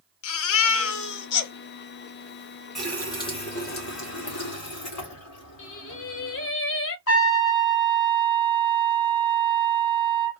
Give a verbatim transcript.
(no speech)